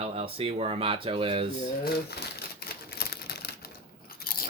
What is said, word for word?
L L C where Amato is. Yes.